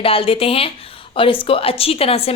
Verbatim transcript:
डाल देते हैं और इसको अच्छी तरह से